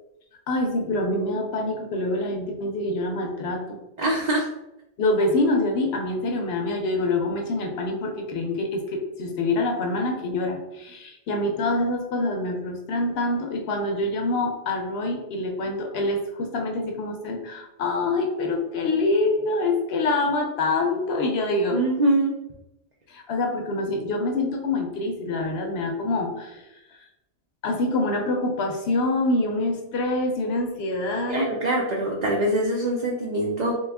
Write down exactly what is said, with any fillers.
Ay, sí, pero a mí me da pánico que luego la gente piense que yo la maltrato. Los vecinos, y así, a mí en serio me da miedo. Yo digo, luego me echan el pánico porque creen que es que si usted viera la forma en la que lloran. Y a mí todas esas cosas me frustran tanto. Y cuando yo llamo a Roy y le cuento, él es justamente así como usted. Ay, pero qué lindo, es que la ama tanto. Y yo digo, ujú. O sea, porque uno, si- yo me siento como en crisis, la verdad, me da como, así como una preocupación y un estrés y una ansiedad. Claro, claro, pero tal vez eso es un sentimiento